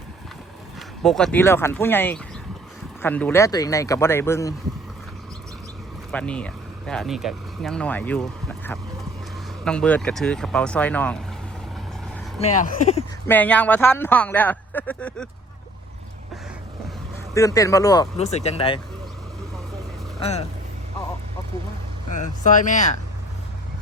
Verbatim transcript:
ปกติแล้วขันผู้ใหญ่ขันดูแลตัวเองในกับบ่ได้เบิ่งปานนี้แต่อันนี้ก็ยังหน่อยอยู่นะครับน้องเบิร์ดก็ถือกระเป๋าซอยน้องแม่แม่ย่างมาท่านน้องแล้วตื่นเต้นบ่ลูกรู้สึกจังใดเออเอาเอาคูมาเออซอยแม่